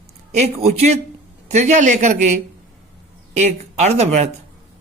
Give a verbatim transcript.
एक उचित त्रिज्या लेकर के एक अर्धवृत्त